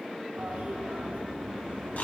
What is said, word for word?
(no speech)